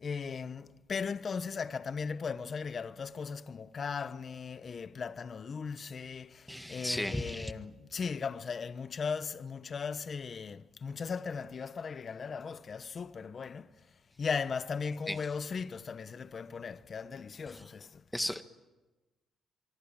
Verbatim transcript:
Eh, pero entonces acá también le podemos agregar otras cosas como carne, eh, plátano dulce. Sí. eh, sí, digamos, hay, hay muchas, muchas, eh, muchas alternativas para agregarle al arroz, queda súper bueno. Y además también con Sí. huevos fritos también se le pueden poner, quedan deliciosos estos. Eso,